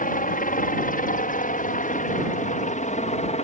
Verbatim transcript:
(no speech)